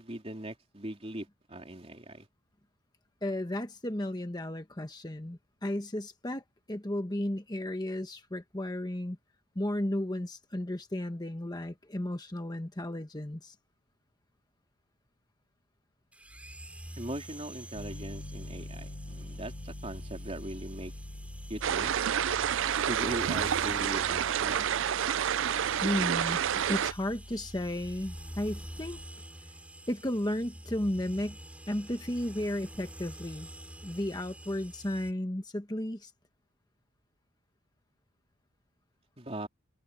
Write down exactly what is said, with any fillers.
be the next big leap uh, in A I? Uh, that's the million dollar question. I suspect it will be in areas requiring more nuanced understanding, like emotional intelligence. Emotional intelligence in A I. Mm, That's a concept that really makes you think. Could A I truly understand us? Hmm, it's hard to say. I think it could learn to mimic empathy very effectively, the outward signs at least. But